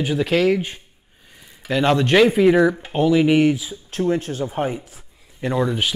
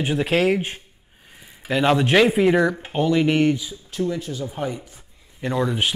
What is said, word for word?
edge of the cage. And now the J feeder only needs two inches of height in order to